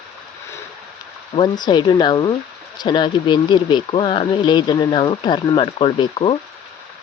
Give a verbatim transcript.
ಒಂದು ಸೈಡು ನಾವು ಚೆನ್ನಾಗಿ ಬೆಂದಿರಬೇಕು. ಆಮೇಲೆ ಇದನ್ನು ನಾವು ಟರ್ನ್ ಮಾಡ್ಕೊಳ್ಬೇಕು.